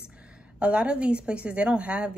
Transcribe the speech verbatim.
A lot of these places, they don't have